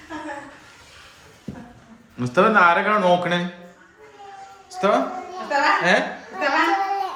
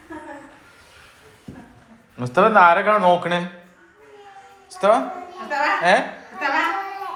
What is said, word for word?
മുസ്തഫ ആരൊക്കെയാണ് നോക്കണേ? മുസ്തഫ ഏ